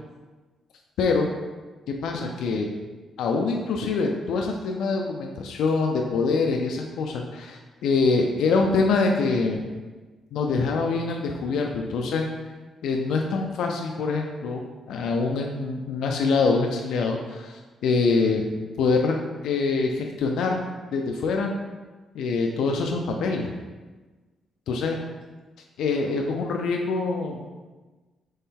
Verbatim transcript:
Pero, ¿qué pasa? Que aún inclusive todo ese tema de documentación, de poderes y esas cosas, eh, era un tema de que nos dejaba bien al descubierto. Entonces, eh, no es tan fácil, por ejemplo, a un, un- un asilado, un exiliado, eh, poder eh, gestionar desde fuera eh, todos esos papeles. Entonces, eh, es un riesgo